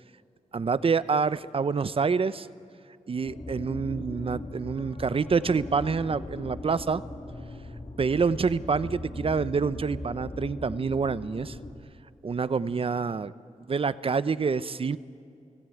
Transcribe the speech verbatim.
andate a, a Buenos Aires y en, una, en un carrito de choripanes en la, en la plaza, pedile a un choripán y que te quiera vender un choripán a treinta mil guaraníes, una comida de la calle que sí